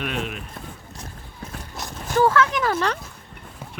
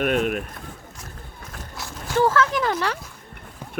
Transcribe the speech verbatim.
또 확인하나?